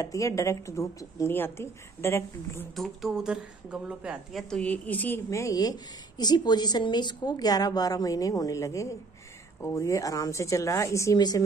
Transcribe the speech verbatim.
आती है, डायरेक्ट धूप नहीं आती। डायरेक्ट धूप तो उधर गमलों पे आती है। तो ये इसी में ये इसी पोजीशन में इसको ग्यारह बारह महीने होने लगे और ये आराम से चल रहा है। इसी में से